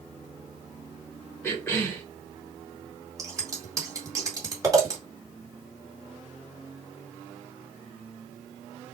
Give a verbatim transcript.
(no speech)